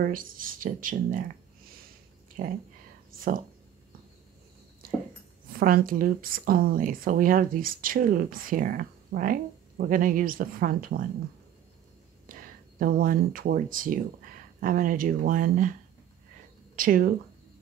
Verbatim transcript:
first stitch in there. Okay, so front loops only. So we have these two loops here, right? We're going to use the front one, the one towards you. I'm going to do one, two,